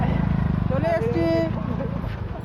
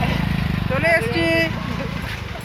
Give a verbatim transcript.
চলে এসছি